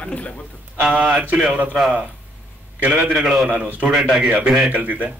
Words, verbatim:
Actually ಅವ್ರ ಹತ್ರ ಕೆಲವೇ ದಿನಗಳು ನಾನು ಸ್ಟೂಡೆಂಟ್ ಆಗಿ ಅಭಿನಯ ಕಲಿತಿದ್ದೆ.